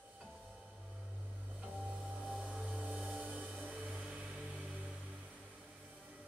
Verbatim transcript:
(no speech)